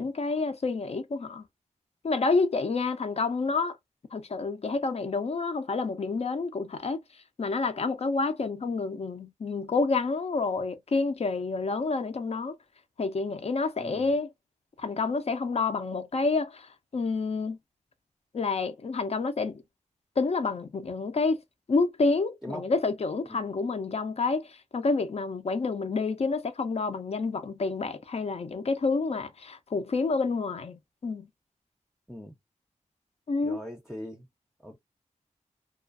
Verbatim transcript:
Những cái, a, suy nghĩ của họ. Nhưng mà đối với chị nha, thành công nó thật sự chị thấy câu này đúng, nó hông phải là một điểm đến cụ thể, mà nó là cả một cái quá trình không ngừng, ừm, ừm, cố gắng rồi kiên trì rồi lớn lên ở trong đó. Thì chị nghĩ nó sẽ thành công nó sẽ hông đo bằng một cái, ơ, ừm, là thành công nó sẽ tính là bằng những cái bước tiến Cái và mốc. những cái sự trưởng thành của mình trong cái trong cái việc mà quãng đường mình đi, chứ nó sẽ không đo bằng danh vọng, tiền bạc hay là những cái thứ mà phù phiếm ở bên ngoài. Ừm. Ừm. Ừm. Rồi thì ô